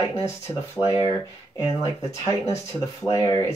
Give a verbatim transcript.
tightness to the flare and like the tightness to the flare. It's